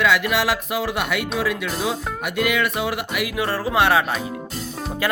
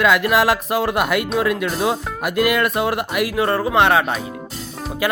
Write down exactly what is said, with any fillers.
ಹದಿನಾಲ್ಕು ಸಾವಿರದ ಐದುನೂರಿಂದ ಹಿಡಿದು ಹದಿನೇಳು ಸಾವಿರದ ಐದುನೂರವರೆಗೂ ಮಾರಾಟ ಆಗಿದೆ.